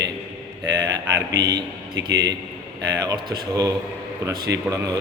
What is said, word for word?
আরবি থেকে অর্থসহ কোরআন শরীফ পড়ানো